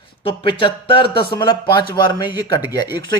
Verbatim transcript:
तो पचहत्तर दशमलव पांच बार में ये कट गया, एक सौ